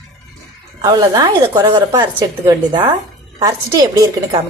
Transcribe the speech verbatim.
அவ்வளோதான். இதை குறை குறைப்பாக அரைச்சி எடுத்துக்க வேண்டியதான். அரைச்சிட்டு எப்படி இருக்குன்னு காமி